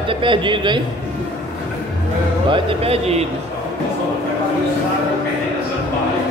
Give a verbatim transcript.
Vai ter perdido, hein? Vai ter perdido.